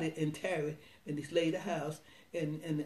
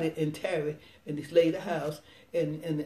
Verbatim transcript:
and Terry, and this lady house, and and